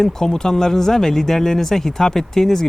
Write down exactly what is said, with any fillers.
komutanlarınıza ve liderlerinize hitap ettiğiniz gibi